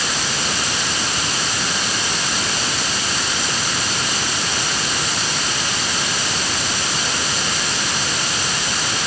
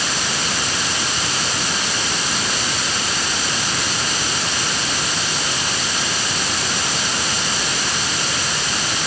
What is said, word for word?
(no speech)